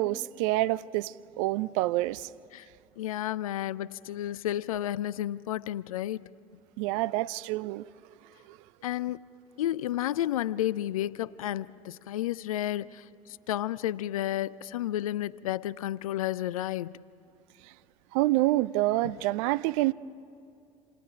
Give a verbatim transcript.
so scared of this own powers. Yeah, man, but still self awareness important, right? Yeah, that's true. And you imagine one day we wake up and the sky is red, storms everywhere, some villain with weather control has arrived. Oh no, the dramatic